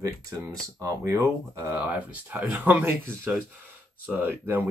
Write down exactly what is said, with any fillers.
victims, aren't we all? Uh, I have this towel on me because it shows. So then we